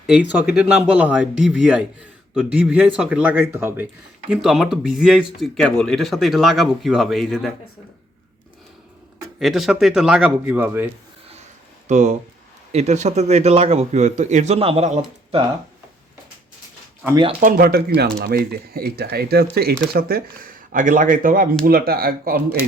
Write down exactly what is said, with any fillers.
এই সকেটের নাম বলা হয় ডিভিআই। তো ডিভিআই সকেট লাগাইতে হবে, কিন্তু আমার তো ভিজিআই কেবল, এটার সাথে এটা লাগাবো কিভাবে? এই যে দেখ, এটার সাথে এটা লাগাবো কিভাবে? তো এটার সাথে তো এটা লাগাবো কীভাবে? তো এর জন্য আমার আলাদা আমি কনভার্টার কিনে আনলাম। এই যে এইটা এটা হচ্ছে এইটার সাথে আগে লাগাইতে হবে। আমি বুলাটা এই